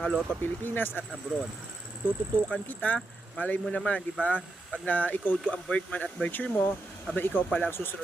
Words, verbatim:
Lotto Pilipinas at abroad. Tututukan kita, malay mo naman, di ba? Pag na-i-code ko ang birthman at birth year mo, aba ikaw pala ang susunod